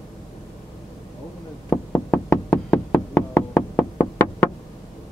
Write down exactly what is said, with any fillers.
Open it.